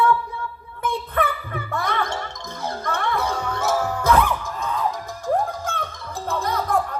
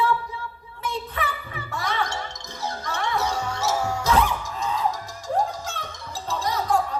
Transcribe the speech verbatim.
กไม่ทักมามาตบแล้วตบ